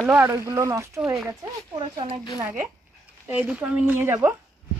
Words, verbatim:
আর ওইগুলো নষ্ট হয়ে গেছে, পড়েছে অনেক দিন আগে, তো এই দুটো আমি নিয়ে যাব।